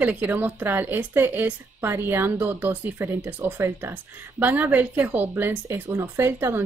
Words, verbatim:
que le quiero mostrar. Este es pareando dos diferentes ofertas. Van a ver que Whole Blends es una oferta donde